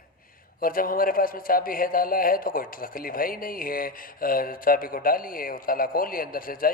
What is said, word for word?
और जब हमारे पास में चाबी है, ताला है, तो कोई तकलीफ है ही नहीं है। चाबी को डालिए और ताला खोलिए, अंदर से जाइए।